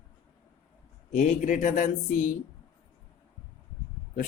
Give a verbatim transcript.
A greater than C.